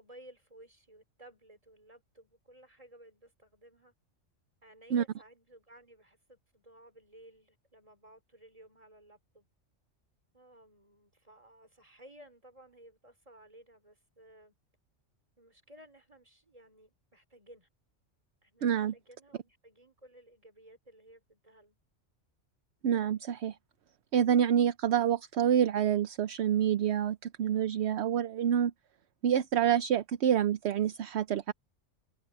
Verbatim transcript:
الموبايل في وشي والتابلت واللابتوب وكل حاجة بقيت بستخدمها. عينيا نعم ساعات بتوجعني، بحس بصداع بالليل لما بقعد طول اليوم على اللابتوب. آم، فصحيا طبعا هي بتأثر علينا، بس آه، المشكلة ان احنا مش يعني محتاجينها، احنا نعم محتاجينها ومحتاجين كل الإيجابيات اللي هي بتديها لنا. نعم صحيح. أيضا يعني قضاء وقت طويل على السوشيال ميديا والتكنولوجيا أول إنه بيأثر على أشياء كثيرة مثل يعني صحة العقل